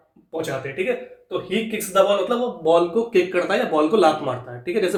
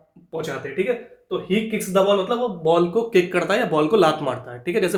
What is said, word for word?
पहुंचाते हैं, ठीक है। तो ही किक्स द बॉल मतलब वो बॉल को किक करता है या बॉल को लात मारता है, ठीक है। जैसे